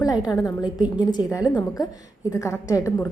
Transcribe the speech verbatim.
സിമ്പിളായിട്ടാണ് നമ്മളിപ്പോൾ ഇങ്ങനെ ചെയ്താലും നമുക്ക് ഇത് കറക്റ്റായിട്ട് മുറി